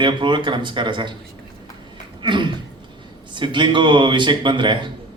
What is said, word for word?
ದೇವಪೂರ್ವಕ ನಮಸ್ಕಾರ ಸರ್. ಸಿದ್ಲಿಂಗು ವಿಷಯಕ್ಕೆ ಬಂದರೆ